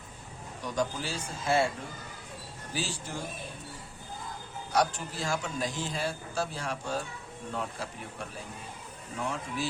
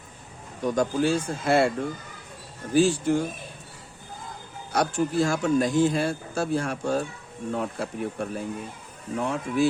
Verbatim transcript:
तो the police had reached, अब चूंकि यहाँ पर नहीं है तब यहाँ पर नॉट का प्रयोग कर लेंगे, नॉट रीच।